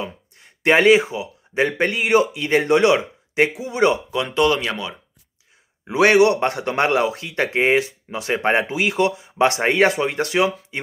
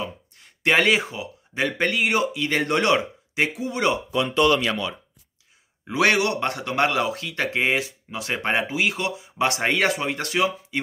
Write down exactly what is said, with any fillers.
Te alejo del peligro y del dolor. Te cubro con todo mi amor. Luego vas a tomar la hojita que es, no sé, para tu hijo, vas a ir a su habitación y